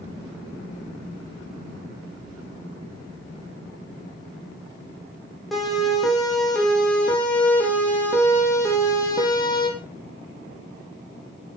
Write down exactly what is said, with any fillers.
(no speech)